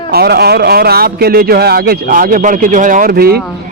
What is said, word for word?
और और और आपके लिए जो है आगे आगे बढ़ के जो है और भी